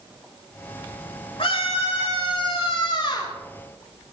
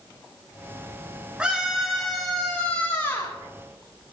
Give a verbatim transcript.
(no speech)